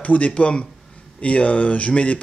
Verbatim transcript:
peau des pommes et euh, je mets les